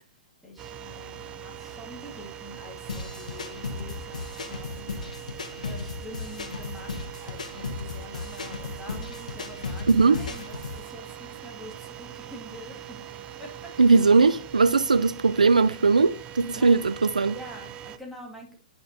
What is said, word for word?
Ich habe schon gebeten, als er die Schwimmen gemacht, als sehr lange. Und da muss ich aber sagen, mhm. nein, das ist jetzt nichts mehr, wo ich zurückgehen will. Wieso nicht? Was ist so das Problem am Schwimmen? Das finde ich jetzt interessant. Ja, genau. Mein,